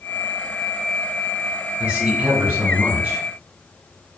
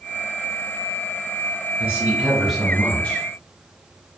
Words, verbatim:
I see ever so much.